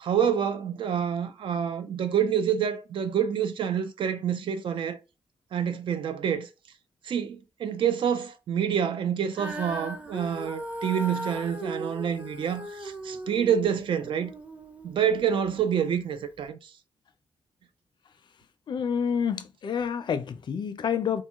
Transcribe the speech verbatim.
However, uh, uh, the good news is that the good news channels correct mistakes on air and explain the updates. See, in case of media, in case of uh, uh, T V news channels and online media, speed is their strength, right? But it can also be a weakness at times. Mm, yeah, I agree, kind of.